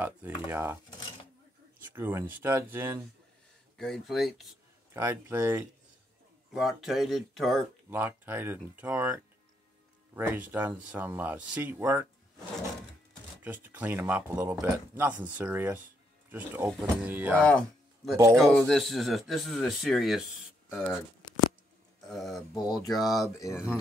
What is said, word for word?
Got the uh, screw and studs in. Guide plates. Guide plates. Loctited, torqued. Loctited and torqued. Ray's done some uh, seat work just to clean them up a little bit. Nothing serious. Just to open the uh, well, let's bowls. go. This is a this is a serious uh, uh, bowl job, and mm-hmm.